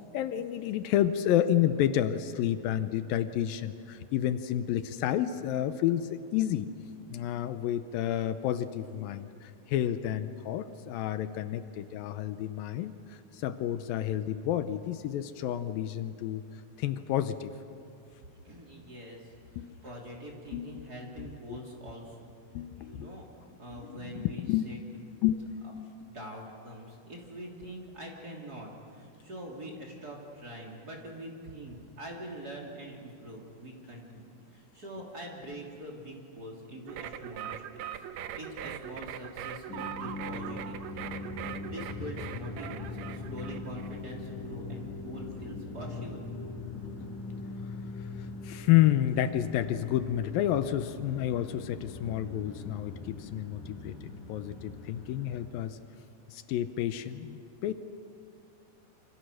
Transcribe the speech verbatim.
And it, it it helps uh, in better sleep and digestion. Even simple exercise uh, feels easy uh, with a positive mind. Health and thoughts are connected. A healthy mind supports a healthy body. This is a strong reason to think positive. Yes, positive thinking help in goals also. You know, uh, when we set uh, doubt comes. If we think I cannot, so we stop trying. But we think I will learn and improve. We continue. So I break uh, big goals into small steps. Each small success improve positive thinking. This builds motivation. Slowly confidence grow and goal feels possible. Hmm, that is that is good method. I also s- I also set small goals now. It keeps me motivated. Positive thinking help us stay patient. Pa-